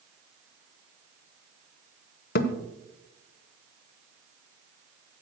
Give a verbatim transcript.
(no speech)